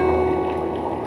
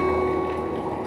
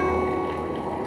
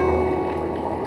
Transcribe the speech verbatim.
(no speech)